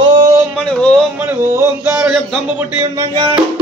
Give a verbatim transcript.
ఓం మణి ఓం మణి ఓంకార శబ్దంబు పుట్టి ఉండగా